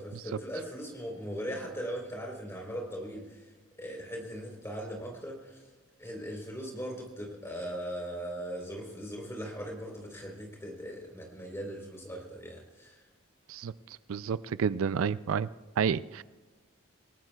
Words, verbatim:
فانت بالظبط. بتبقى الفلوس م- مغرية حتى لو انت عارف ان على المدى الطويل آه، حتة ان انت تتعلم اكتر. ال- الفلوس برضو بتبقى ظروف الظروف اللي حواليك برضو بتخليك تت- م- ميال للفلوس اكتر يعني. بالظبط بالظبط جدا، ايوه ايوه حقيقي.